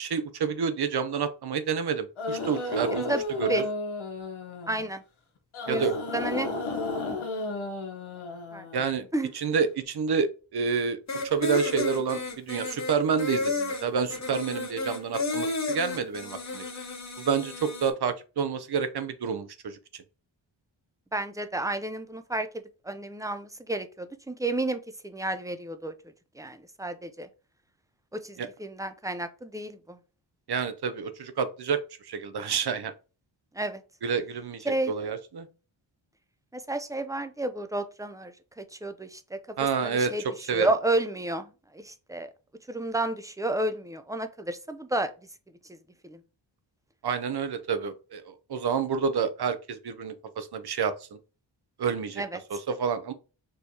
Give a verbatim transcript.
şey uçabiliyor diye camdan atlamayı denemedim. Kuş da uçuyor. Her gün kuş da Tabii. görürüm. Aynen. Ya da Ben hani yani içinde içinde e, uçabilen şeyler olan bir dünya. Superman de izledim mesela. Ben Superman'im diye camdan atlama fikri gelmedi benim aklıma hiç. Bu bence çok daha takipli olması gereken bir durummuş çocuk için. Bence de ailenin bunu fark edip önlemini alması gerekiyordu. Çünkü eminim ki sinyal veriyordu o çocuk yani sadece. O çizgi Ya, filmden kaynaklı değil bu. yani tabii o çocuk atlayacakmış bir şekilde aşağıya. Evet. Güle gülünmeyecekti Şey olay gerçi de. Mesela şey vardı ya bu Roadrunner kaçıyordu işte Ha kafasına bir evet şey çok severim. düşüyor ölmüyor. İşte uçurumdan düşüyor ölmüyor. Ona kalırsa bu da riskli bir çizgi film. Aynen öyle tabii. E, o o zaman burada da herkes birbirinin kafasına bir şey atsın. Ölmeyecek nasıl Evet. olsa falan. Ama